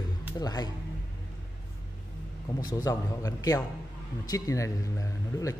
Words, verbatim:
rất là hay. Có một số dòng thì họ gắn keo, mà chít như này là nó đỡ lệch